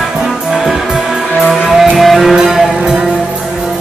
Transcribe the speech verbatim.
(no speech)